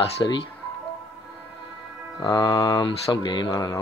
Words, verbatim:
City. Um, some game, I don't know.